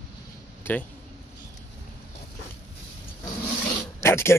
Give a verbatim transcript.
Okay. I have to get a